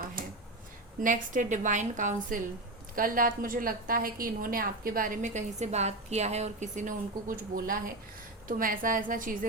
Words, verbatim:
है। नेक्स्ट है divine council. कल रात मुझे लगता है कि इन्होंने आपके बारे में कहीं से बात किया है और किसी ने उनको कुछ बोला है, तो मैं ऐसा ऐसा चीज़ें